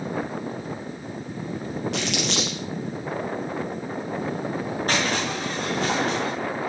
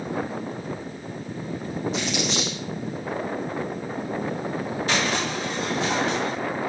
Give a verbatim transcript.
(no speech)